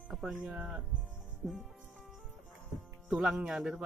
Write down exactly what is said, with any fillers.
apanya tulangnya dari